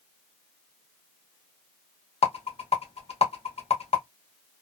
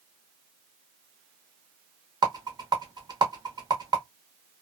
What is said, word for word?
(no speech)